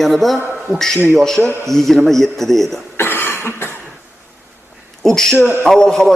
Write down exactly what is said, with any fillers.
Yanında u kishining yoshi yigirma yettida edi. U kishi avval